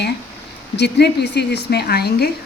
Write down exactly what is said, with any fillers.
जितने पीसेज इसमें आएंगे